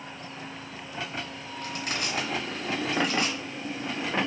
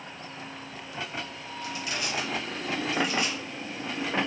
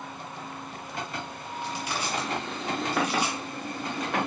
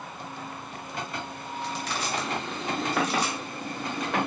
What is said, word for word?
(no speech)